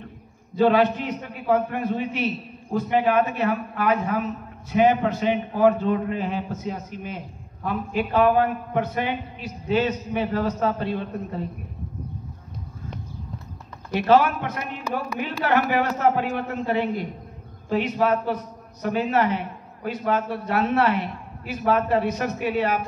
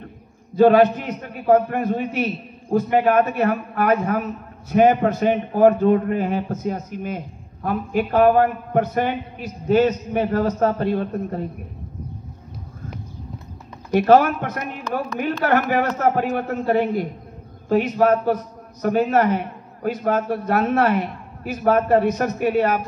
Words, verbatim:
जो राष्ट्रीय स्तर की कॉन्फ्रेंस हुई थी उसमें कहा था कि हम आज हम छः परसेंट और जोड़ रहे हैं पचासी में, हम इक्यावन परसेंट इस देश में व्यवस्था परिवर्तन करेंगे। इक्यावन परसेंट लोग मिलकर हम व्यवस्था परिवर्तन करेंगे। तो इस बात को समझना है और इस बात को जानना है, इस बात का रिसर्च के लिए आप